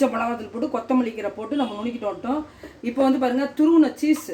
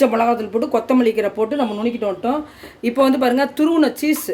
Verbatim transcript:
மிளகாத்தூள் போட்டு கொத்தமல்லி கீரை போட்டு நம்ம நுணுக்கிட்டு வந்துட்டோம். இப்போ வந்து பாருங்கள் துருவின சீஸ்